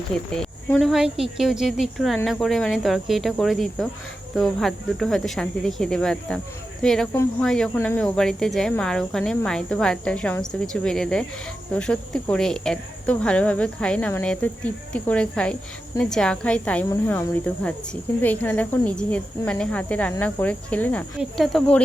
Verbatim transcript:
খেতে। মনে হয় কি কেউ যদি একটু রান্না করে মানে তরকারিটা করে দিত তো ভাত দুটো হয়তো শান্তিতে খেতে পারতাম। তো এরকম হয় যখন আমি ও বাড়িতে যাই মার ওখানে, মাই তো ভাতটা সমস্ত কিছু বেড়ে দেয়। তো সত্যি করে এত ভালোভাবে খাই না, মানে এত তৃপ্তি করে খাই, মানে যা খাই তাই মনে হয় অমৃত খাচ্ছি। কিন্তু এখানে দেখো নিজে মানে হাতে রান্না করে খেলে না, এটা তো